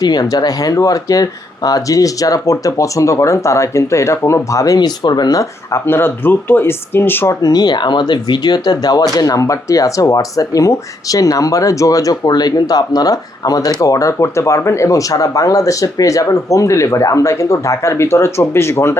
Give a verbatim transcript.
Premium. যারা হ্যান্ডওয়ার্কের জিনিস যারা পড়তে পছন্দ করেন তারা কিন্তু এটা কোনোভাবেই মিস করবেন না। আপনারা দ্রুত স্ক্রিনশট নিয়ে আমাদের ভিডিওতে দেওয়া যে নাম্বারটি আছে হোয়াটসঅ্যাপ ইমো, সেই নাম্বারে যোগাযোগ করলে কিন্তু আপনারা আমাদেরকে অর্ডার করতে পারবেন এবং সারা বাংলাদেশে পেয়ে যাবেন হোম ডেলিভারি। আমরা কিন্তু ঢাকার ভিতরে চব্বিশ ঘন্টা